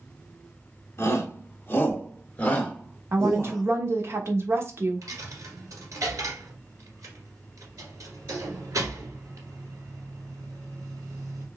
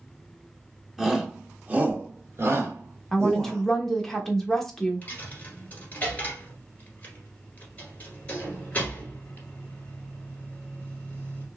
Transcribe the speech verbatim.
I wanted to run to the captain's rescue.